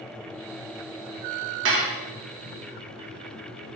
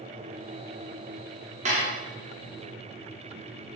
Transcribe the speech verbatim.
(no speech)